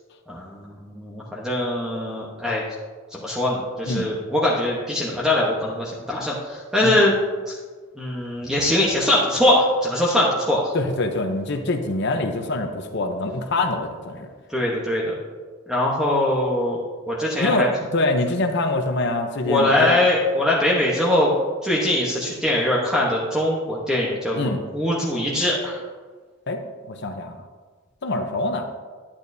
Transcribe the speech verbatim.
嗯，反正，哎，怎么说呢？就嗯是我感觉比起哪吒来，我可能更喜欢大圣，但嗯，是，嗯，也行也行，算不错，只能说算不错。对对，就你这这几年里就算是不错的，能看的了，就算是。对的对的。然后我之你有，前还对，你之前看过什么呀？最我近在，来我来北美之后，最近一次去电影院看的中国电影叫做嗯，《孤注一掷》。哎，我想想啊，这么耳熟呢。